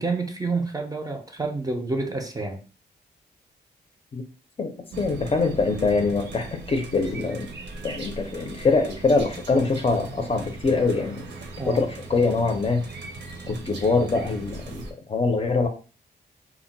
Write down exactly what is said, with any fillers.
جامد فيهم خد دوري خد بطولة آسيا يعني. بس يعني انت فاهم، انت انت يعني ما بتحتكش بال يعني انت في الفرق الفرق الافريقيه انا بشوفها اصعب بكتير قوي يعني. الفتره اه الافريقيه نوعا ما، كوت ديفوار بقى ال- ال- هو الغير